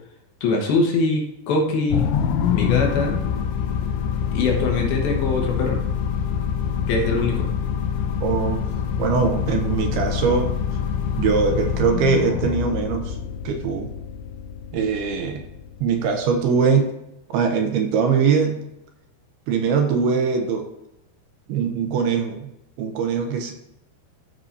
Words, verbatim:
Tuve a Susi, Coqui, mi gata y actualmente tengo otro perro, que es el único. O, bueno, en mi caso, yo creo que he tenido menos que tú. Eh, en mi caso tuve, o sea, en, en toda mi vida, primero tuve do- un, un conejo, un conejo que, se-